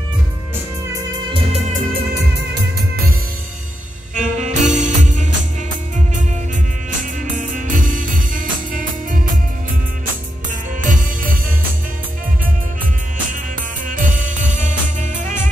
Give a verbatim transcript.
(no speech)